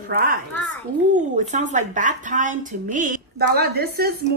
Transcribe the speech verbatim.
surprise. Ooh, it sounds like bath time to me. Bella, this is more